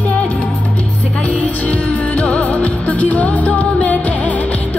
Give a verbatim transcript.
てる世界中の時を止めて